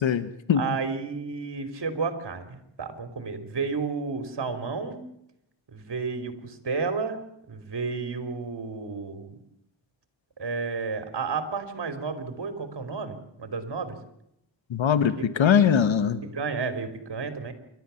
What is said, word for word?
Sei. Aí chegou a carne. Tá, vamos comer. Veio salmão, veio costela, veio. é, a, a parte mais nobre do boi, qual que é o nome? Uma das nobres? Nobre, picanha? Picanha, é, veio picanha também.